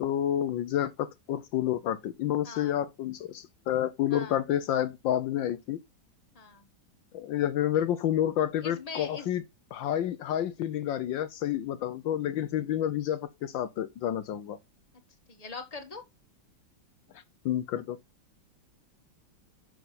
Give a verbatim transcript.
तो विजय पथ और फूल और कांटे, इनमें से हाँ यार कौन सा हो सकता है? फूल और हाँ कांटे शायद बाद में आई थी, हाँ। या फिर मेरे को फूल और कांटे पे इसमें काफी इस हाई हाई फीलिंग आ रही है, सही बताऊं तो, लेकिन फिर भी मैं विजय पथ के साथ जाना चाहूंगा। अच्छा ठीक है, लॉक कर दूं? हम्म, कर दो।